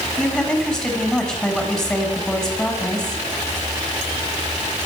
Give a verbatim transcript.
You have interested me much by what you say of the boy's progress.